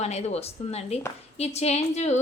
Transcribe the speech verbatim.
అనేది వస్తుందండి. ఈ చేంజ్